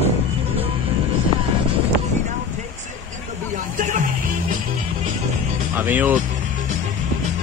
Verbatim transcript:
Lá vem outro.